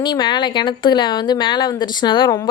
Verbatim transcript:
தண்ணி மேலே கிணத்துல வந்து மேலே வந்துருச்சுன்னா தான் ரொம்ப